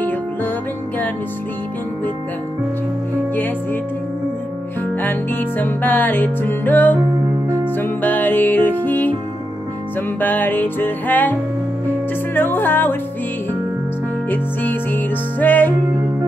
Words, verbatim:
of loving got me sleeping without you. Yes, it did. I need somebody to know, somebody to hear, somebody to have, just know how it feels. It's easy to say,